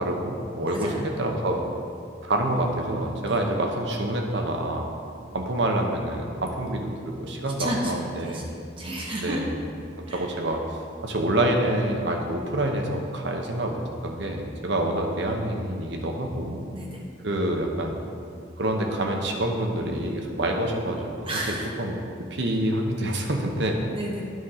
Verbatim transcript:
다르고 얼굴 색에 따라서 다른 것 같아서 제가 이제 막상 주문했다가 반품하려면은 반품비도 들고 시간도 아까운데 네 그렇다고 제가 사실 온라인에 아니 오프라인에서 갈 생각을 못했던 게 제가 워낙 대한민국이 너무 네네. 그 약간 그런데 가면 직원분들이 계속 말 거셔가지고 사실 조금 기피하기도 했었는데 네네.